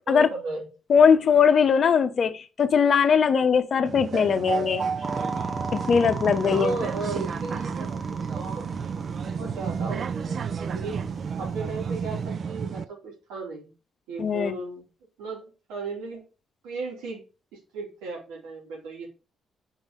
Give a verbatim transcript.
अगर फोन छोड़ भी लूँ ना उनसे तो चिल्लाने लगेंगे, सर पीटने लगेंगे। इतनी लत लग गई है। अपने टाइम पे क्या था कि ऐसा कुछ था नहीं कि हम्म। फोन उतना था नहीं, लेकिन पेरेंट्स ही स्ट्रिक्ट थे अपने टाइम पे, तो ये